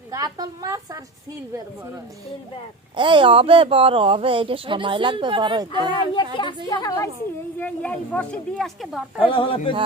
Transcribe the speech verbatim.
কাতল মাছ আর সিলভার বড় সিলভার এই হবে বড় হবে এটা সময় লাগবে বড় হইতে এই যে এই বসে দিয়ে আজকে ধরতে